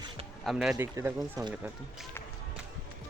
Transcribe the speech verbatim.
আপনারা দেখতে থাকুন, সঙ্গে থাকুন।